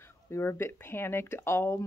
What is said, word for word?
We were a bit panicked all